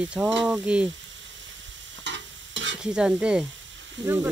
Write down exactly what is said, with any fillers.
저기 기자인데